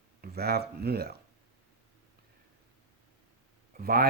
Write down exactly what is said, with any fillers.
the valve, yeah. Vi